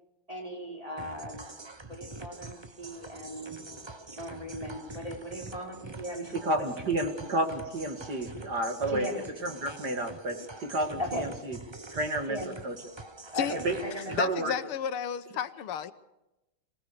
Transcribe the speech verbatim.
any, uh, what do you call them, T M, what do, what do you call them, T M C? He called them T M, he called them T M C, uh, by the way, it's a term Griff made up, but he called them okay. T M C, trainer and mentor coaches. See, that's exactly what I was talking about.